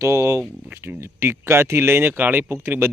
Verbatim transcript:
તો ટીકાથી લઈને કાળી પુખ્તરી બધી